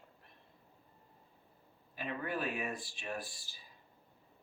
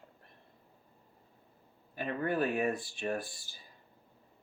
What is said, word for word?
And it really is just